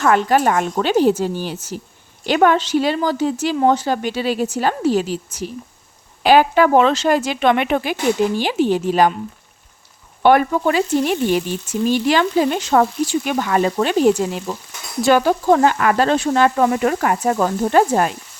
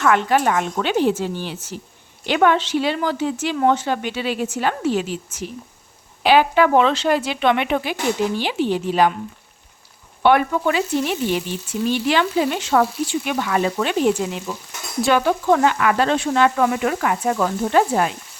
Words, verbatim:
হালকা লাল করে ভেজে নিয়েছি। এবার শিলের মধ্যে যে মশলা বেটে রেখেছিলাম দিয়ে দিচ্ছি। একটা বড় সাইজের টমেটোকে কেটে নিয়ে দিয়ে দিলাম। অল্প করে চিনি দিয়ে দিচ্ছি। মিডিয়াম ফ্লেমে সব কিছুকে ভালো করে ভেজে নেব, যতক্ষণ না আদা রসুন আর টমেটোর কাঁচা গন্ধটা যায়।